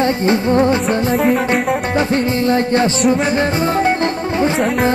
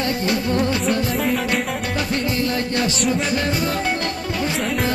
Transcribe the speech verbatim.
Λάκι, φώσα λάκι, τα φυλάκια σου με τερό.